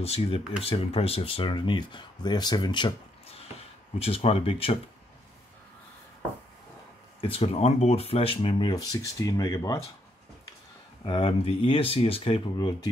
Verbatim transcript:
You'll see the F seven processor underneath, or the F seven chip, which is quite a big chip. It's got an onboard flash memory of sixteen megabyte. Um, the E S C is capable of